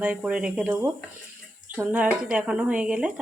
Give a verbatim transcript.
ভাই করে রেখে দেবো। সন্ধ্যা আরতি দেখানো হয়ে গেলে